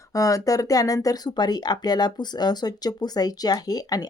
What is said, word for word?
तर त्यानंतर सुपारी आपल्याला पुस स्वच्छ पुसायची आहे आणि